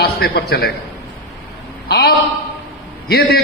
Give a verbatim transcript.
रास्ते पर चलेगा। आप ये देख